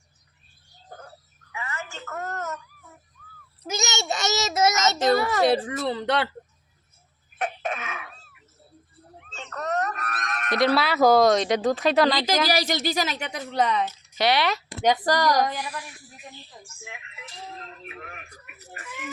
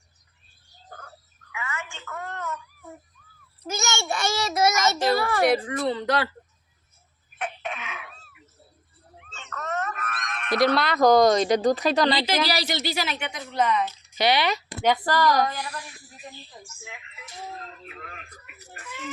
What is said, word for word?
હા ચીકુ બિલાઈ દઈએ દોલાઈ દે ફેરલુમ દોડ ચીકુ এটা মা হয় এটা দুধ খাইতো না কি দিই আইছিল দিছে না এটা গুলা হ্যাঁ দেখছো